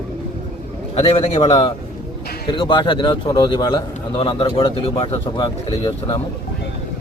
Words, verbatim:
అదేవిధంగా ఇవాళ తెలుగు భాషా దినోత్సవం రోజు ఇవాళ, అందువల్ల అందరం కూడా తెలుగు భాష శుభాకాంక్షలు తెలియజేస్తున్నాము.